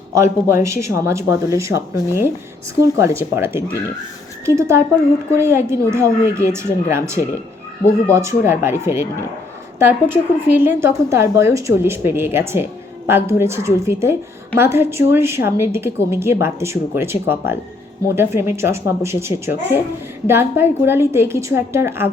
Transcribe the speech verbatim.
অল্প বয়সে সমাজ বদলের স্বপ্ন নিয়ে স্কুল কলেজে পড়াতেন তিনি, কিন্তু তারপর হুট করেই একদিন উধাও হয়ে গিয়েছিলেন গ্রাম ছেড়ে। বহু বছর আর বাড়ি ফেরেননি। তারপর যখন ফিরলেন তখন তার বয়স চল্লিশ পেরিয়ে গেছে। পাক ধরেছে জুলফিতে, মাথার চুল সামনের দিকে কমে গিয়ে বাড়তে শুরু করেছে কপাল। মোটা ফ্রেমের চশমা বসেছে চোখে, ডান পায়ের গোড়ালিতে কিছু একটার